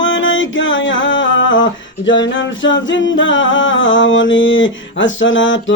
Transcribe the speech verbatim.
আলাইকা ইয়া জয়নাল শাহ জিন্দাওয়ালি। আসসালাতু